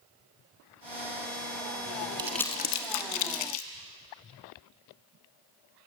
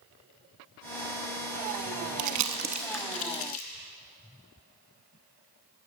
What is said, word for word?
(no speech)